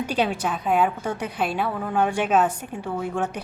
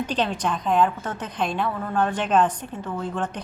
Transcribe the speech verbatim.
থেকে আমি চা খাই, আর কোথাও খাই না। অন্য অন্য জায়গা আছে কিন্তু ওইগুলোতে